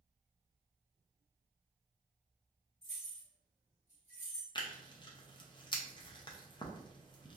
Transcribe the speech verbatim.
(no speech)